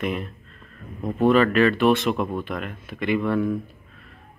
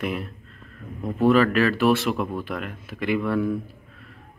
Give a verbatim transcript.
सकते हैं। वो पूरा डेढ़ दो सौ कबूतर है तकरीबन।